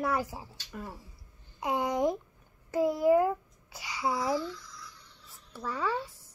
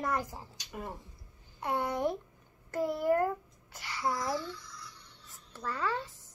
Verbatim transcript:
I said it. Oh. A bear can splash.